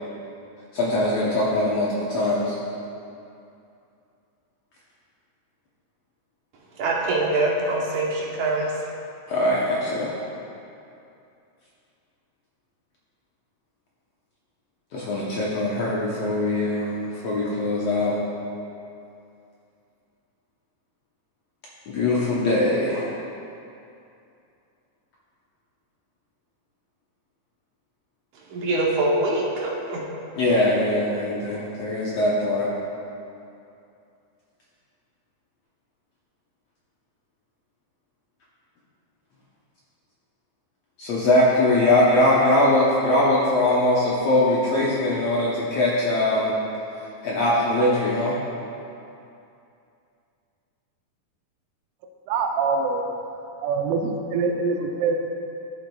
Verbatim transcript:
Sometimes you gotta talk about it multiple times. I pinged her. I'll see if she comes. Alright, excellent. Just want to check on her before we uh, before we close out. Beautiful day. Beautiful week. Yeah, yeah, there, there is that part. So Zachary, y'all, y'all, y'all look, y'all look for almost a full retracement in order to catch um, an optimal entry, huh? Not always. Um, this is, and it, and this is